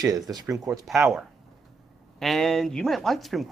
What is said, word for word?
is the Supreme Court's power. And you might like the Supreme